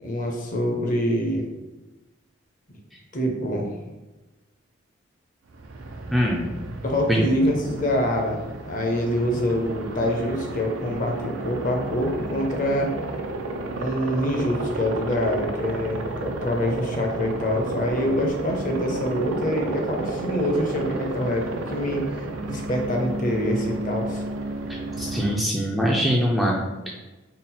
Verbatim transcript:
Uma sobre, tipo, Hum, rock bem, Lee considerada. Aí ele usa o Taijutsu, que é o combate corpo a corpo, contra um ninjutsu, que é o do Gaara, que é através do chakra e tal. Aí eu gosto bastante dessa luta e acabo assistindo outras também naquela época que me despertaram interesse e tal. sim, sim, imagino, mano.